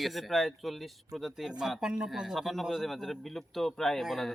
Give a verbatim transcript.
প্রায় চল্লিশ প্রজাতির ছাপ্পান্ন প্রজাতির মাছ, যেটা বিলুপ্ত প্রায় বলা যায়।